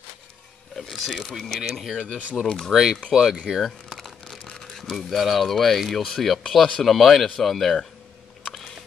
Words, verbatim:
Let me see if we can get in here. This little gray plug here, move that out of the way, you'll see a plus and a minus on there.